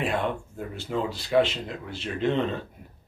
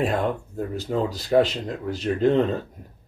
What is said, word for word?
Anyhow, there was no discussion, it was you're doing it.